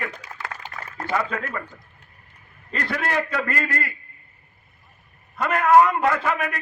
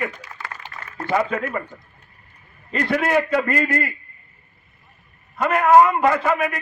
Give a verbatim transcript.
हिसाब से नहीं बन सकते। इसलिए कभी भी हमें आम भाषा में भी